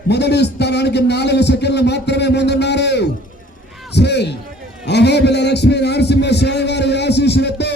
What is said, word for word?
మొదటి స్థానానికి నాలుగు సెకండ్లు మాత్రమే ముందున్నారు. శ్రీ అహోబిల లక్ష్మీ నరసింహ స్వామి వారి ఆశీస్సులతో